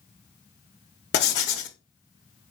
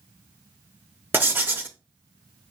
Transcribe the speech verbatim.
(no speech)